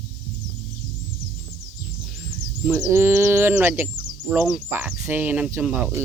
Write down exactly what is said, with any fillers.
มืออื่นว่าจะลงปากเซน้ำจุ่มเบาอื่น